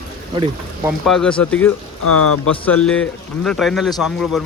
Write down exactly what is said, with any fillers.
ನೋಡಿ ಪಂಪಾಗ ಸತಿಗೆ ಬಸ್ಸಲ್ಲಿ ಅಂದರೆ ಟ್ರೈನಲ್ಲಿ ಸಾಂಗ್ಗಳು ಬರ್ಬೋದು.